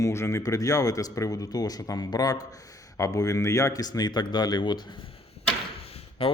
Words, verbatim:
йому вже не пред'явите з приводу того, що там брак, або він неякісний і так далі. От.